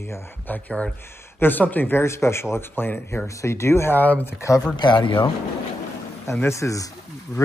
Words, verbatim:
the uh, backyard. There's something very special. I'll explain it here. So you do have the covered patio, and this is